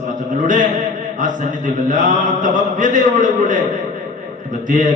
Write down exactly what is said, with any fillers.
തങ്ങളുടെ ആ സന്നിധിയിൽ എല്ലാ തവ വ്യതയോടുകൂടെ പ്രത്യേക